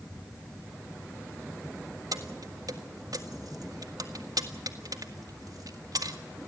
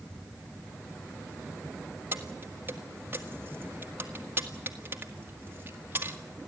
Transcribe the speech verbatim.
(no speech)